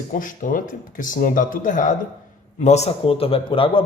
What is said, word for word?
constante, porque senão dá tudo errado. Nossa conta vai por água